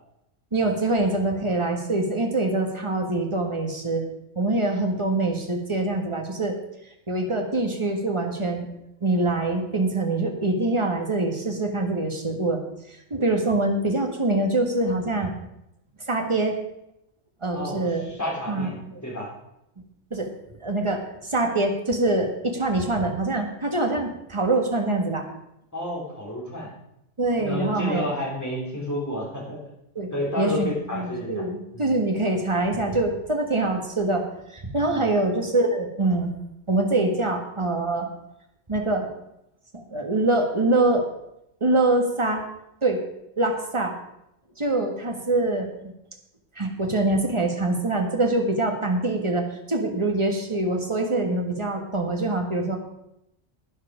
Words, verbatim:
你有机会你真的可以来试一试，因为这里真的超级多美食，我们也有很多美食街这样子吧，就是有一个地区是完全你来槟城你就一定要来这里试试看这里的食物了。比如说我们比较出名的就是好像沙爹，呃，就是沙茶面，对吧？不是，呃，那个沙爹就是一串一串的，好像它就好像烤肉串这样子吧。哦，烤肉串，对，然嗯，后还有这个还没听说过，可以对，到时候可以也许尝试一下。是就是你可以查一下，就真的挺好吃的。然后还有就是，嗯，我们这里叫呃那个呃勒勒勒沙，对，拉萨，就它是，哎，我觉得你还是可以尝试看，这个就比较当地一点的，就比如也许我说一些你们比较懂的，就好像比如说